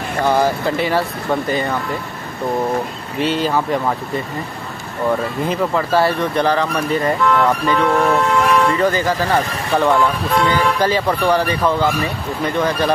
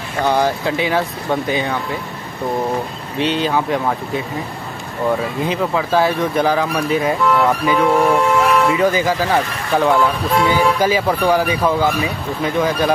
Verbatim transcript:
Containers बनते हैं यहाँ पे, तो भी यहाँ पे हम आ चुके हैं। और यहीं पे पड़ता है जो जलाराम मंदिर है। आपने जो वीडियो देखा था ना कल वाला, उसमें कल या परसों वाला देखा होगा आपने, उसमें जो है जला